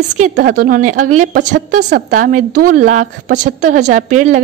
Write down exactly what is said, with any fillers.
इसके तहत उन्होंने अगले पचहत्तर सप्ताह में दो लाख पचहत्तर हजार पेड़ लगा